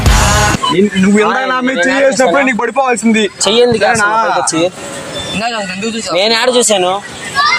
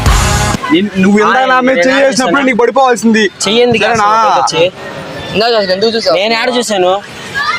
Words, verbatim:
నువ్వు ఇందా నా మీద చేసినప్పుడు నీకు పడిపోవాల్సింది. చెయ్యండి ఎందుకు చూసావు? నేను ఆడ చూసాను.